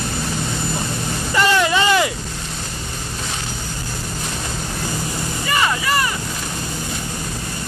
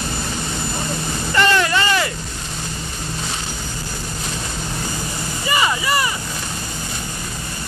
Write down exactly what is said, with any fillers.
Dale, dale. Ya, ya.